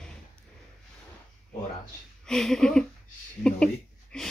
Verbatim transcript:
Oraš. Šinovi.